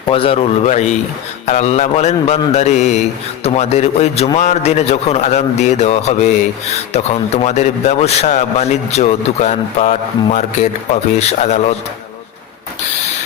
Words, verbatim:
ওয়াজারুল by. আর আল্লাহ বলেন, বান্দারে তোমাদের ওই জুমার দিনে যখন আযান দিয়ে দেওয়া হবে তখন তোমাদের ব্যবসা বাণিজ্য, দোকানপাট, মার্কেট, অফিস, আদালত